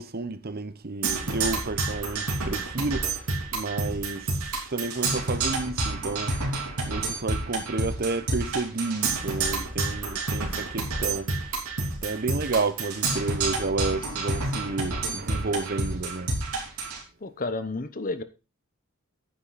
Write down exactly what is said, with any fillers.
Samsung também, que eu particularmente prefiro, mas também começou a fazer isso, então nesse celular que comprei eu até percebi isso, né? tem, tem essa questão. Então é bem legal como as empresas elas vão se desenvolvendo, né? Pô, cara, muito legal.